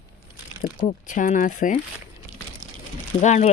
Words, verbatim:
तर खूप छान असं गांडूळ